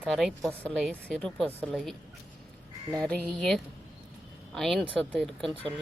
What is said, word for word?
கரைப்பசலை, சிறு பசலை நிறைய அயன் சத்து இருக்குன்னு சொல்லி